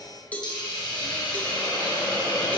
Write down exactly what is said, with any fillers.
(no speech)